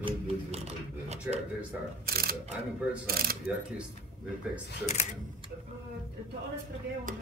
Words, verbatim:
The, the, the, the chair, there's that. I'm a person, jak jest tekst. To one sprawiają